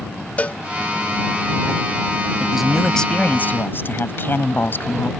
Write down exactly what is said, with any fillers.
It was a new experience to us to have cannonballs come out